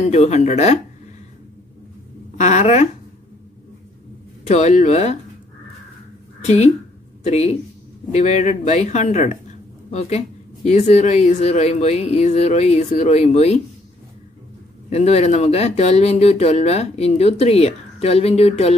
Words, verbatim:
two hundred, R twelve T three divided by one hundred. Okay, E zero, E zero, E zero, E zero, twelve into twelve into three. twelve into twelve